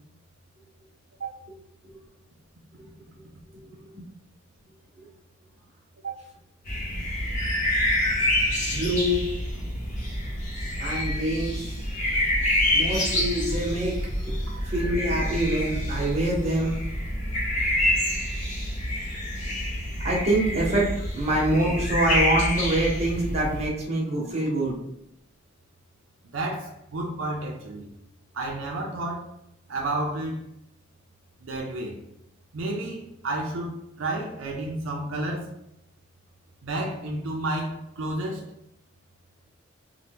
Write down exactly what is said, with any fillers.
Blue and greens. Mostly they make feel me happy when I wear them. I think affect my mood, so I want to wear things that makes me go, feel good. That's good point actually. I never thought about it that way. Maybe I should try adding some colors back into my closest.